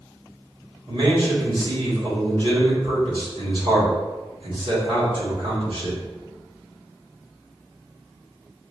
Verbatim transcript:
A man should conceive of a legitimate purpose in his heart and set out to accomplish it.